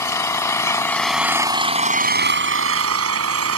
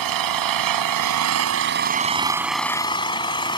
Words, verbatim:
(no speech)